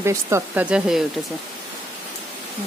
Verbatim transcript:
বেশ তরতাজা হয়ে উঠেছে।